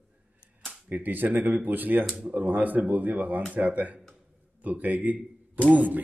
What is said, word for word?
कि टीचर ने कभी पूछ लिया और वहां उसने बोल दिया भगवान से आता है तो कहेगी प्रूव मी।